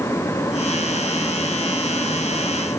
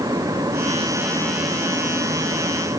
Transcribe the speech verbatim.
(no speech)